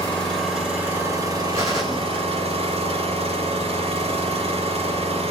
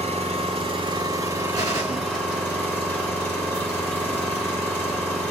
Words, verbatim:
(no speech)